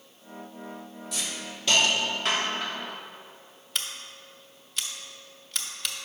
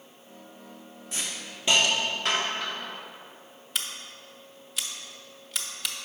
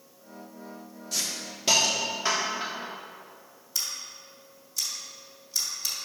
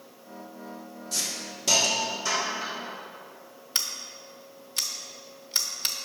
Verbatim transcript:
(no speech)